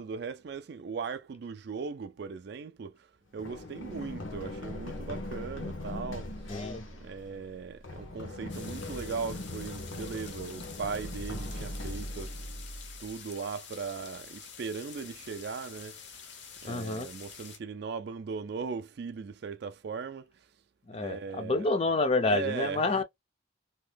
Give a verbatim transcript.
do resto, mas assim, o arco do jogo, por exemplo, eu gostei muito, eu achei muito bacana e tal. É, é um conceito muito legal, que foi, beleza, o pai dele tinha feito tudo lá pra, esperando ele chegar, né? Uhum. É, mostrando que ele não abandonou o filho de certa forma. É, é... Abandonou, na verdade, é... né? Mas